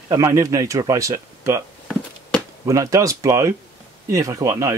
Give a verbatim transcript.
I might never need to replace it, but when it does blow, even if I quite know,